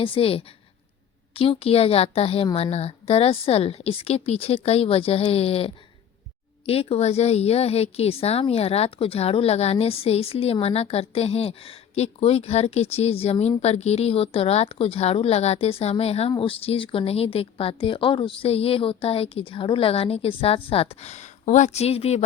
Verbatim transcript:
से क्यों किया जाता है मना? दरअसल इसके पीछे कई वजहें हैं। एक वजह यह है कि शाम या रात को झाड़ू लगाने से इसलिए मना करते हैं कि कोई घर की चीज़ ज़मीन पर गिरी हो तो रात को झाड़ू लगाते समय हम उस चीज़ को नहीं देख पाते और उससे ये होता है कि झाड़ू लगाने के साथ साथ वह चीज़ भी